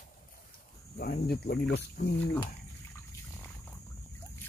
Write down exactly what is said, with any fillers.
Lanjut lagi bosku.